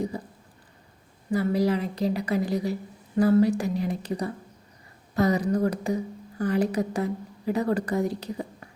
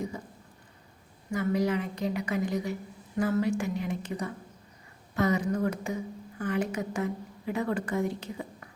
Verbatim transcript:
നമ്മിൽ അണയ്ക്കേണ്ട കനലുകൾ നമ്മൾ തന്നെ അണയ്ക്കുക. പകർന്നു കൊടുത്ത് ആളെ കത്താൻ ഇട കൊടുക്കാതിരിക്കുക.